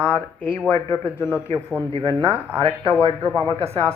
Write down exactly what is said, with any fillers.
আর এই ওয়ার্ড্রপের জন্য কেউ ফোন দিবেন না। আরেকটা ওয়ার্ড্রপ আমার কাছে